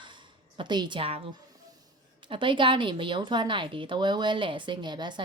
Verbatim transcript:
မသေးကြဘူးအသိကနေမယုံထွက်နိုင်ဒီတဝဲဝဲလဲစင်ငယ်ပဲ